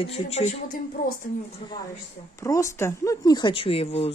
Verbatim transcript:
Чуть-чуть. Почему ты им просто не укрываешься? Просто? Ну, не хочу его